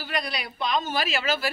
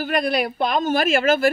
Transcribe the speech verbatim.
பாம்பு மாதிரி எவ்வளவு